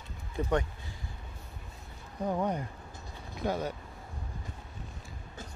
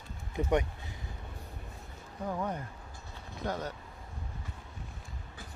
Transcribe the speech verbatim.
Good boy. Oh wow, look at that.